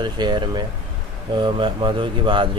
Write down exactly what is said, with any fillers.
शहर में माधव की बहादुरी